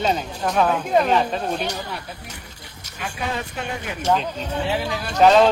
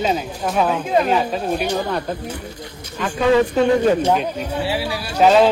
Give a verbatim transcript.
नाही हातात उडी मारून हातात नाही अख्खा वस्तू घेतला त्याला